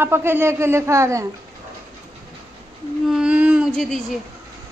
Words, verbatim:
आप अकेले अकेले खा रहे हैं। मुझे दीजिए।